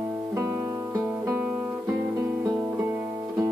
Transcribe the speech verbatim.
(no speech)